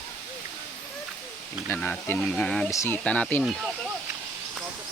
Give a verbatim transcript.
Tingnan natin mga bisita natin.